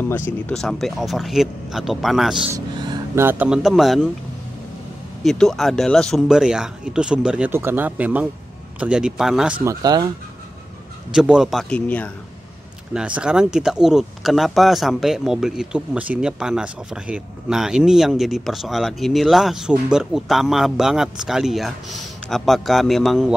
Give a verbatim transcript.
mesin itu sampai overheat atau panas. Nah teman-teman, itu adalah sumber ya, itu sumbernya tuh karena memang terjadi panas maka jebol packingnya. Nah sekarang kita urut kenapa sampai mobil itu mesinnya panas, overheat. Nah ini yang jadi persoalan, inilah sumber utama banget sekali ya. Apakah memang